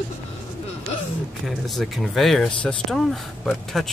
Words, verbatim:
Okay, this is a conveyor system, but touch